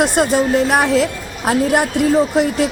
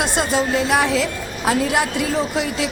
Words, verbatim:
सजवलेलं आहे आणि रात्री लोक इथे